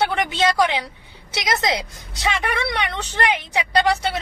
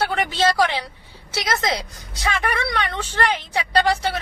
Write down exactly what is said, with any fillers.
পাঁচটা করে বিয়ে করেন, ঠিক আছে? সাধারণ মানুষরাই চারটা পাঁচটা করে